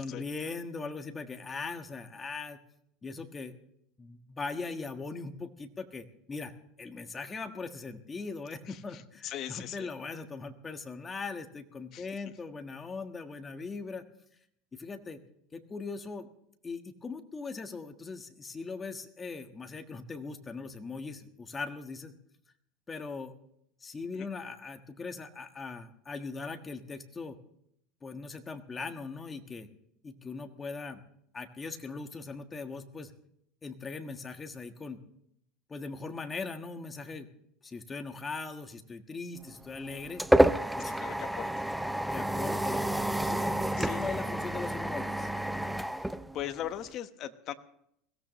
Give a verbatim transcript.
sonriendo o algo así para que, ah, o sea, ah, y eso que vaya y abone un poquito a que, mira, el mensaje va por este sentido, ¿eh? Sí, No sí, te sí. lo vayas a tomar personal, estoy contento, buena onda, buena vibra. Y fíjate, qué curioso. ¿Y, y cómo tú ves eso? Entonces, si lo ves, eh, más allá de que no te gustan, ¿no? Los emojis, usarlos, dices, pero sí Ujú. vinieron a, a- ¿tú crees? A, a- a ayudar a que el texto, pues, no sea tan plano, ¿no? Y que, y que uno pueda, a aquellos que no les gusta usar nota de voz, pues, entreguen mensajes ahí con, pues, de mejor manera, ¿no? Un mensaje, si estoy enojado, si estoy triste, si estoy alegre, pues, de acuerdo, de acuerdo, ¿no? ¿Cómo, cómo ves la función de los emojis? Pues la verdad es que es, eh,